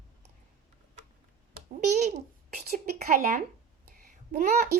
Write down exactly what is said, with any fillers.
Bir küçük bir kalem. Buna